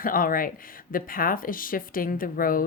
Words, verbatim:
All right, the path is shifting the road